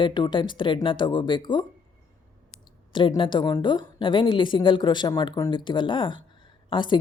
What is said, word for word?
Two times ಥ್ರೆಡ್ನ ತೊಗೋಬೇಕು. ಥ್ರೆಡ್ನ ತೊಗೊಂಡು ನಾವೇನಿಲ್ಲಿ ಸಿಂಗಲ್ ಕ್ರೋಶ ಮಾಡ್ಕೊಂಡಿರ್ತೀವಲ್ಲ ಆ ಸಿಂಗ್